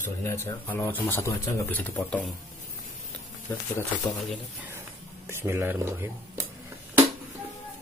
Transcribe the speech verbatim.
soalnya aja kalau cuma satu aja nggak bisa dipotong. Nah, kita coba kali ini. Bismillahirrahmanirrahim.